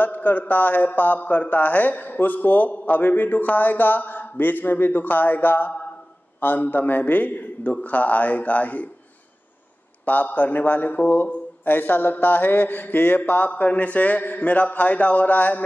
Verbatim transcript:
करता है, पाप करता है, उसको अभी भी दुख आएगा, बीच में भी दुख आएगा, अंत में भी दुख आएगा ही। पाप करने वाले को ऐसा लगता है कि ये पाप करने से मेरा फायदा हो रहा है,